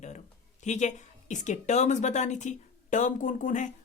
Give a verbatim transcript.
ठीक है, इसके टर्म्स बतानी थी। टर्म कौन कौन है?